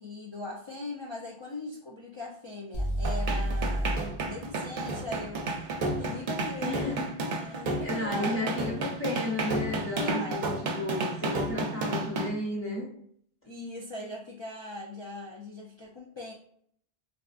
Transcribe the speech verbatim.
e doar a fêmea, mas aí quando a gente descobriu que a fêmea era deficiente, aí eu me criei. Ah, e já fica com pena, né? Tipo, se tratar muito bem, né? Isso, aí já fica, já, a gente já fica com pena.